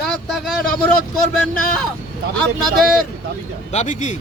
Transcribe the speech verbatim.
রাস্তাঘাট অবরোধ করবেন না। আপনাদের দাবি কি?